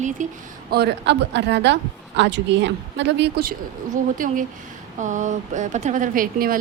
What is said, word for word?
ली थी और अब राधा आ चुकी है। मतलब ये कुछ वो होते होंगे पत्थर पत्थर फेंकने वाले